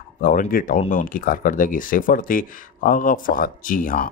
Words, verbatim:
Orangi town में उनकी कारकर्दगी सेफर थी। आगा फहद, जी हाँ,